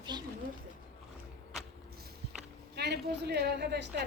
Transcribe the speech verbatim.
Kaynağı bozuluyor arkadaşlar.